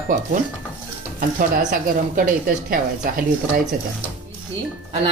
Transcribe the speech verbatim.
टाकू आपण आणि थोडासा गरम कढईतच ठेवायचा, हलवत राहायचं त्याला. आणि